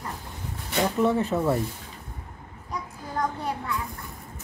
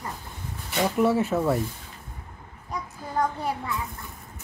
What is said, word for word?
এক লগে সবাই এক লগে বাবা